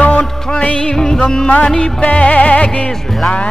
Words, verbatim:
Don't claim the money bag is lying.